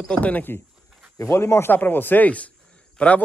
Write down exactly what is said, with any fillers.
eu tô tendo aqui. Eu vou ali mostrar pra vocês, pra